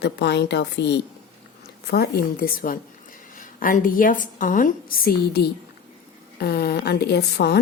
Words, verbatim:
the point of E for in this one, and F on C D uh, and F on